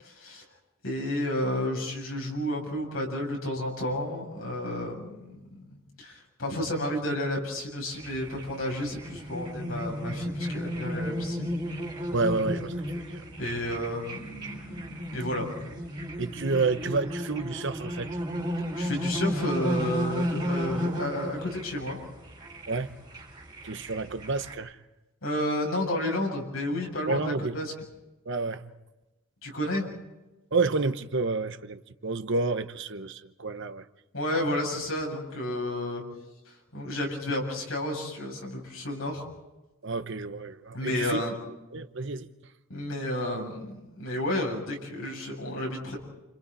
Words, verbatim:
Et euh, je, je joue un peu au paddle de temps en temps. Euh, parfois, ça m'arrive d'aller à la piscine aussi, mais pas pour nager, c'est plus pour emmener ma, ma fille, parce qu'elle aime bien aller à la piscine. Ouais, ouais, ouais, je vois ce que tu veux dire. Et, euh, et voilà. Et tu, euh, tu vas, tu fais où du surf en fait? Je fais du surf euh, euh, à, à côté de chez moi. Ouais. Tu es sur la côte basque? Euh, non, dans les Landes, mais oui, pas Ouais, loin de la non, côte oui. basque. Ouais, ouais. Tu connais? Ouais, je connais un petit peu, ouais, ouais, je connais un petit peu Osgore et tout ce, ce coin-là, ouais. Ouais, voilà, c'est ça. Donc, euh, donc j'habite vers Biscarrosse, tu vois, c'est un peu plus au nord. Ah, ok, je vois, je vois. Et tu Mais, fais. euh, Ouais, vas-y, vas-y. mais, euh, mais ouais, euh, dès que je, bon, j'habite près